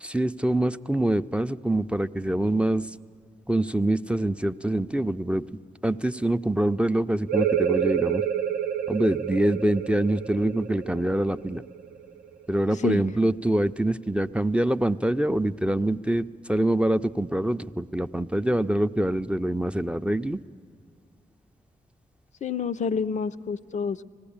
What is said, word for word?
Sí, es todo más como de paso, como para que seamos más consumistas en cierto sentido, porque por ejemplo, antes uno compraba un reloj, así como el que tengo yo, digamos, hombre, diez veinte años, usted lo único que le cambiaba era la pila. Pero ahora, por Sí, ejemplo, tú ahí tienes que ya cambiar la pantalla o literalmente sale más barato comprar otro, porque la pantalla valdrá lo que vale el reloj y más el arreglo. sí, no sale más costoso.